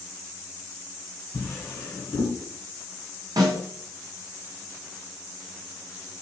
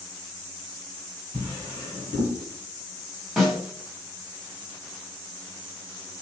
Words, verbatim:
(no speech)